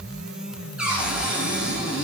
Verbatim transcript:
(no speech)